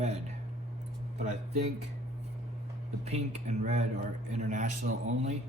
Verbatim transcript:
red, but I think the pink and red are international only.